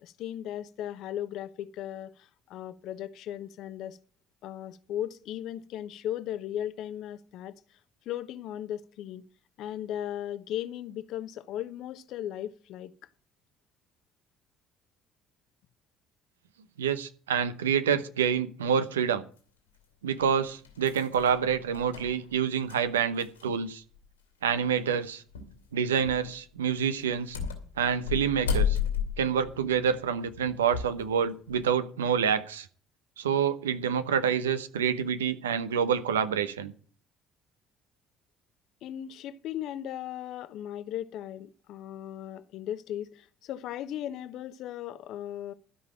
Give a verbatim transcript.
steamed as the holographic uh, uh, projections and the s- uh, sports events can show the real-time uh, stats floating on the screen, and uh, gaming becomes almost a lifelike. Yes, and creators gain more freedom because they can collaborate remotely using high bandwidth tools. Animators, designers, musicians, and filmmakers can work together from different parts of the world without no lags. So it democratizes creativity and global collaboration. In shipping and uh, migrate time uh, industries, so five G enables uh, uh,